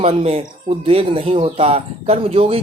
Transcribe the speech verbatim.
मन में उद्वेग नहीं होता। कर्मयोगी